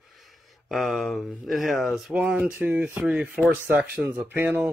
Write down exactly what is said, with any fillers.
Um, it has one, two, three, four sections of panel.